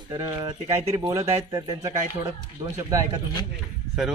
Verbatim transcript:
तर ते काहीतरी बोलत आहेत, तर त्यांचं काय थोडं दोन शब्द ऐका तुम्ही. सर्व